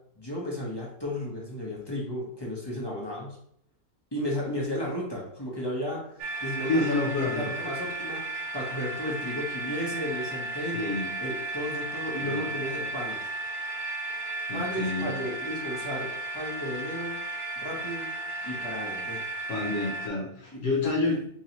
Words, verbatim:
Yo me sabía todos los lugares donde había trigo que no estuviesen abonados. Y me, me hacía la ruta, como que ya había decidido la ruta más óptima para coger todo el trigo que hubiese, el centeno, el, todo, todo, y luego tenía que hacer panes. Panes para yo mismo usar pan de veneno rápido y para adelante. Pan de, claro. Yo, yo